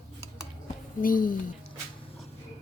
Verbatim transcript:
นี่